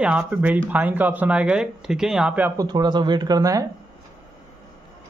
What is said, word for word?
यहाँ पे वेरीफाइंग का ऑप्शन आएगा एक, ठीक है। यहाँ पे आपको थोड़ा सा वेट करना है।